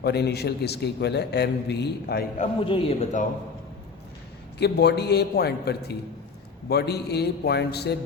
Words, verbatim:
और इनिशियल किसके इक्वल है, एम वी आई। अब मुझे ये बताओ कि बॉडी ए पॉइंट पर थी, बॉडी ए पॉइंट से